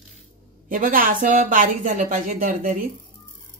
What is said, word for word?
हे बघा असं बारीक झालं पाहिजे, दरदरीत.